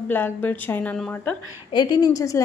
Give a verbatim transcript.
Black belt shine అనమాట. Eighteen inches